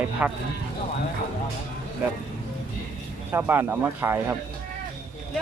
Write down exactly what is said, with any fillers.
ผักแบบชาวบ้านเอามาขายครับ